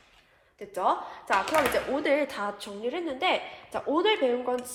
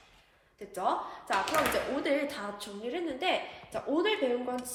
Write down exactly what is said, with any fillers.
됐죠? 자, 그럼 이제 오늘 다 정리를 했는데, 자, 오늘 배운 건